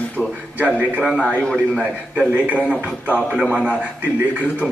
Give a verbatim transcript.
ज्या लेकरांना आई वडील नाही त्या लेकरांना फक्त आपलं म्हणा ती लेकरं